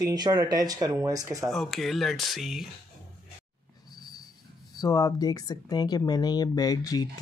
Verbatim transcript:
Screenshot attach करूँगा इसके साथ। Okay let's see. सो आप देख सकते हैं कि मैंने ये बेड जीत